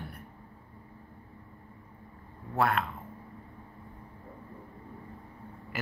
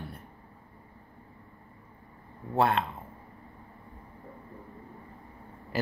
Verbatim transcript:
Wow.